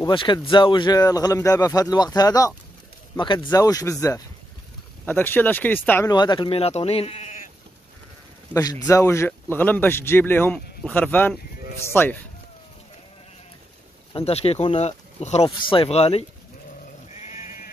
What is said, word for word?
وباش كتزاوج الغلم دابا في هذا الوقت هذا ما كتزاوجش بزاف. هذاك الشيء علاش كيستعملوا هذاك الميلاتونين باش تزاوج الغلم باش تجيب لهم الخرفان في الصيف. عنداش كيكون الخروف في الصيف غالي